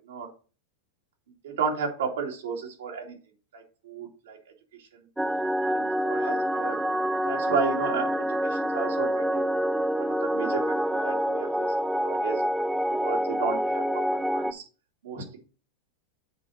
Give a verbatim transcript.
you know they don't have proper resources for anything like food, like education, and for healthcare. That's why you know uh, education is also affected. One of the major factors that we are facing nowadays because they don't have proper funds. Mostly